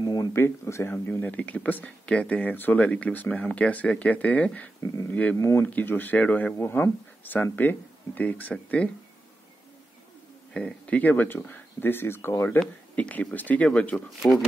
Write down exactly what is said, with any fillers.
Moon पे, उसे हम ल्यूनर इक्लिप्स कहते हैं। सोलर इक्लिप्स में हम कैसे कहते हैं, ये मून की जो शेडो है वो हम सन पे देख सकते हैं। ठीक है बच्चों, दिस इज कॉल्ड इक्लिप्स। ठीक है बच्चों, होप